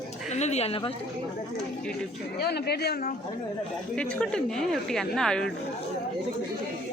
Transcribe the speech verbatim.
అన్నది అన్న first YouTube ఏమన్నా పేరు ఏమన్నా తెచ్చుకుంటుంది ఒకటి అన్న